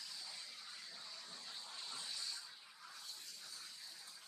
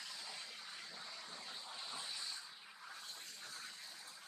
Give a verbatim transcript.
(no speech)